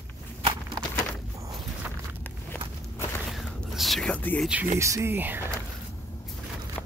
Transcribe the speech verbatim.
Let's check out the H V A C.